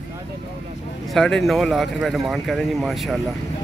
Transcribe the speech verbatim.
साढ़े नौ लाख रुपये डिमांड करें जी माशाल्लाह।